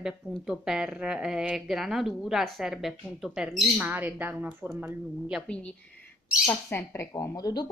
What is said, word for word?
appunto per eh, granatura, serve appunto per limare e dare una forma all'unghia, quindi fa sempre comodo. Dopo